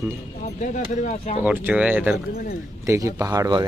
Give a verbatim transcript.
और जो है इधर देखिए पहाड़ वगैरह।